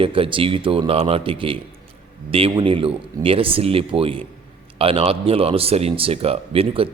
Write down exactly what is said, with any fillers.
యొక్క జీవితం నానాటికి దేవునిలో నిరసిల్లిపోయి ఆయన ఆజ్ఞలు అనుసరించక వెనుక